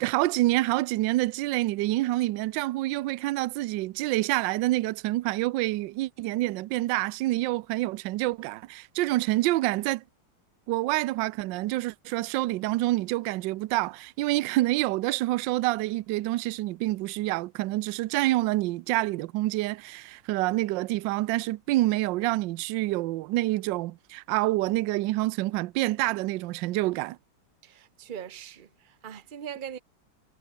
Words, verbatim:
好几年、好几年的积累，你的银行里面账户又会看到自己积累下来的那个存款又会一点点的变大，心里又很有成就感。这种成就感在国外的话，可能就是说收礼当中你就感觉不到，因为你可能有的时候收到的一堆东西是你并不需要，可能只是占用了你家里的空间和那个地方，但是并没有让你去有那一种啊，我那个银行存款变大的那种成就感。确实啊，今天跟你